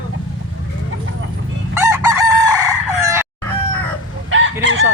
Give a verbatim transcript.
Kiniusap.